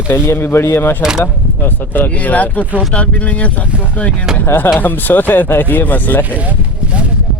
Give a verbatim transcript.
कैलियाँ भी बड़ी है माशाल्लाह। और सत्रह किलो तो छोटा भी नहीं है, सब छोटा ही है। हम सोते हैं ना, ये मसला है।